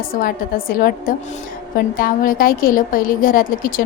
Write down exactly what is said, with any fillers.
असं वाटत असेल वाटतं. पण त्यामुळे काय केलं, पहिली घरातलं किचन